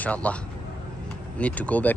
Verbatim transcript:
Inshallah, need to go back